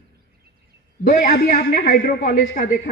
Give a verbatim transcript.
दो अभी आपने हाइड्रो कॉलेज का देखा,